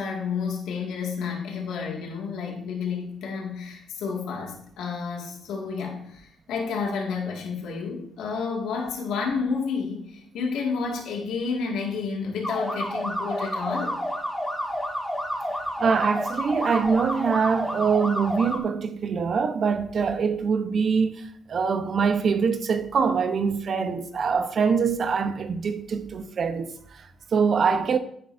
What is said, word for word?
are most dangerous snack ever, you know, like we will eat them so fast. Uh, so yeah, like I have another question for you. Uh, what's one movie you can watch again and again without getting bored at all? Uh, actually, I do not have a movie in particular, but uh, it would be uh, my favorite sitcom. I mean, Friends. Uh, Friends is I'm addicted to Friends, so I can.